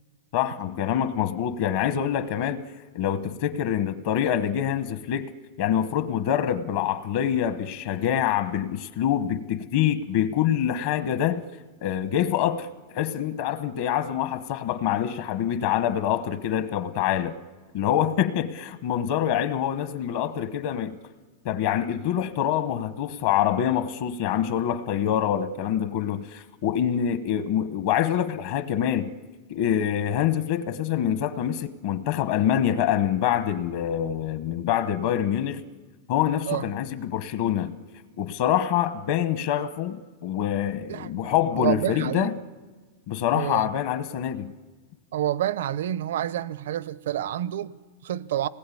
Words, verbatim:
صح وكلامك مظبوط، يعني عايز اقول لك كمان لو تفتكر ان الطريقه اللي جه هانز فليك، يعني المفروض مدرب بالعقليه بالشجاعه بالاسلوب بالتكتيك بكل حاجه ده، آه، جاي في قطر تحس ان انت عارف انت ايه، عازم واحد صاحبك معلش يا حبيبي تعالى بالقطر كده اركب وتعالى، اللي هو منظره يا عيني وهو نازل من القطر كده ما- طب يعني ادوا له احترام وهتوف في عربيه مخصوص، يعني مش هقول لك طياره ولا الكلام ده كله. وان وعايز اقول لك على حاجه كمان، آه، هانز فليك اساسا من ساعه ما مسك منتخب المانيا بقى من بعد ال- من بعد بايرن ميونخ، هو نفسه كان اه، عايز يجي برشلونه. وبصراحه باين شغفه و- دي حاجة. وحبه هو باين للفريق عليه. ده، بصراحه هو باين عليه السنه دي. هو باين عليه ان هو عايز يعمل حاجه في الفرقه، عنده خطه